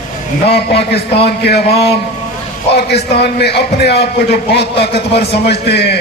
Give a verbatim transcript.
ना पाकिस्तान के अवाम पाकिस्तान में अपने आप को जो बहुत ताकतवर समझते हैं,